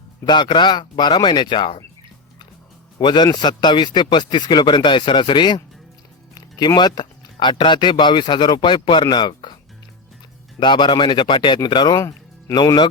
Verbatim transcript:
दहा अकरा बारा महिन्याच्या. वजन सत्तावीस ते पस्तीस किलोपर्यंत आहे सरासरी. किंमत अठरा ते बावीस हजार रुपये पर नग. दहा बारा महिन्याच्या पाट्या आहेत मित्रांनो. नऊ नग